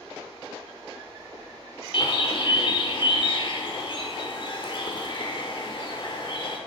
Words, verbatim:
(no speech)